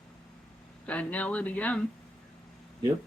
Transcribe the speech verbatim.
Gotta nail it again. Yep.